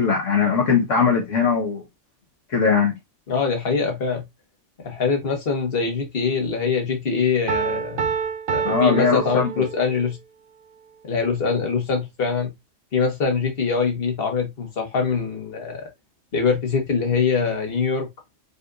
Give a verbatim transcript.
لا يعني الاماكن دي اتعملت هنا وكده يعني. اه دي حقيقة فعلا. حتة مثلا زي جي تي ايه، اللي هي جي تي ايه اه في اللي هي مثلا لوس اتعملت في لوس سانتوس. انجلوس، اللي هي لوس أن- لوس سانتوس فعلا. في مثلا جي تي اي في اتعملت مستوحاة من ليبرتي سيتي اللي هي نيويورك.